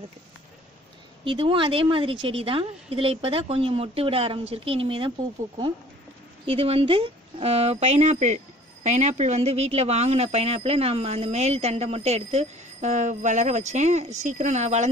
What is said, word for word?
இருக்கு. இதுவும் அதே மாதிரி செடி தான். இதில் இப்போ தான் கொஞ்சம் மொட்டு விட ஆரம்பிச்சிருக்கு. இனிமேல் தான் பூ பூக்கும். இது வந்து பைனாப்பிள் பைனாப்பிள் வந்து வீட்டில் வாங்கின பைனாப்பிளை நான் அந்த மேல் தண்டை மட்டும் எடுத்து வளர வச்சேன். சீக்கிரம் நான் வளர்ந்து